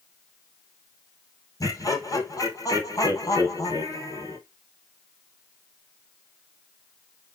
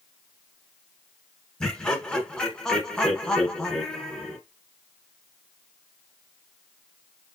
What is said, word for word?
(no speech)